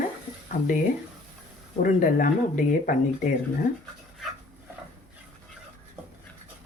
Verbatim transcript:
அப்படியே உருண்டை இல்லாமல் அப்படியே பண்ணிக்கிட்டே இருங்க.